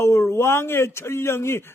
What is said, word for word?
사울 왕의 전령이